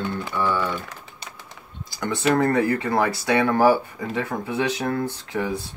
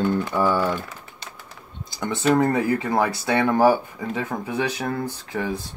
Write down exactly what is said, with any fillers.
And uh, I'm assuming that you can like stand them up in different positions, because